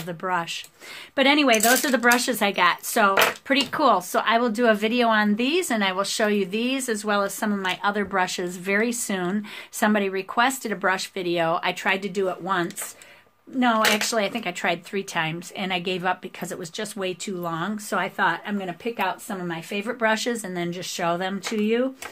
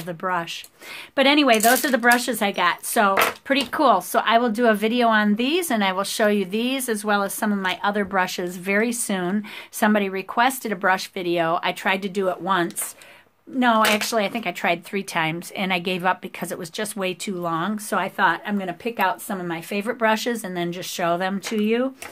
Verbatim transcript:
the brush. But anyway, those are the brushes I got. So pretty cool. So I will do a video on these, and I will show you these as well as some of my other brushes very soon. Somebody requested a brush video. I tried to do it once. No, actually, I think I tried three times, and I gave up because it was just way too long. So I thought I'm going to pick out some of my favorite brushes and then just show them to you.